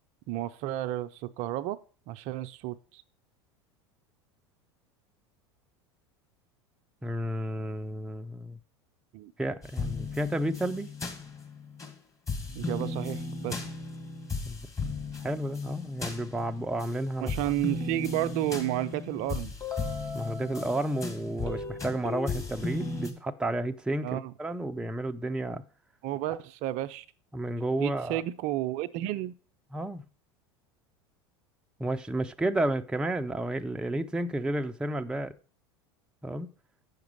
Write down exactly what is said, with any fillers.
موفرة في الكهرباء عشان الصوت. مم، فيها يعني فيها تبريد سلبي. إجابة صحيحة بس. حلو ده، اه يعني بيبقوا بيبقوا عاملينها مثلا عشان في برضو معالجات الأرض. معالجات الأرم، ومش محتاجة مراوح للتبريد، بيتحط عليها هيت سينك اه مثلا وبيعملوا الدنيا وبس يا باشا. من هيت جوه. سينك وادهن. اه، ومش مش كده كمان، او ال- الهيت سينك غير الثيرمال باد. تمام.